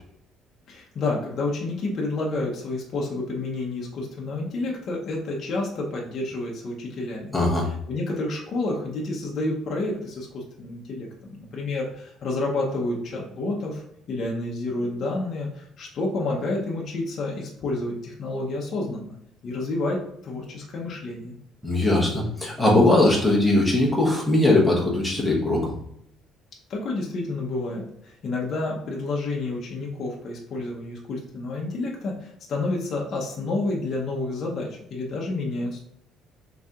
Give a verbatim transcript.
Да, когда ученики предлагают свои способы применения искусственного интеллекта, это часто поддерживается учителями. Ага, В некоторых школах дети создают проекты с искусственным интеллектом. Например, разрабатывают чат-ботов или анализируют данные, что помогает им учиться использовать технологии осознанно и развивать творческое мышление. ясно. А бывало, что идеи учеников меняли подход учителей к урокам? Такое действительно бывает. Иногда предложение учеников по использованию искусственного интеллекта становится основой для новых задач или даже меняют